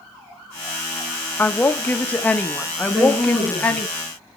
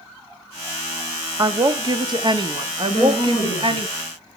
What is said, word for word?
I won't give it to anyone. I won't give it to anyone.